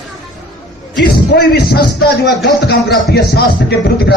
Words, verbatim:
किस कोई भी संस्था जो है गलत काम कराती है, शास्त्र के विरुद्ध